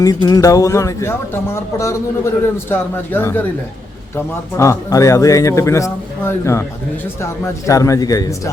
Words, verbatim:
ടമാർപ്പടാർന്ന് പരിപാടിയാണ് star magic, അതെനിക്കറിയില്ലേ? ടമാർപ്പട അറിയാം. അത് കഴിഞ്ഞിട്ട് പിന്നെ സ്റ്റാർ മാജിക് സ്റ്റാർ മാജിക്